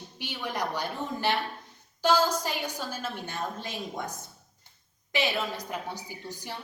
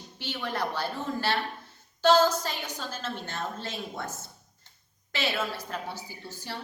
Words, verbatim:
shipibo, la guaruna, todos ellos son denominados lenguas. Pero nuestra Constitución